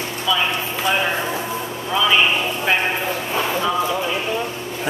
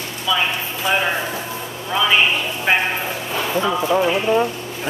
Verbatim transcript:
Mike, letter, Ronnie, back.